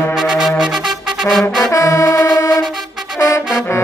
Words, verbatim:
(no speech)